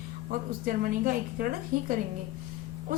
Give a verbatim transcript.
और उस जर्मनी का एकीकरण ही करेंगे।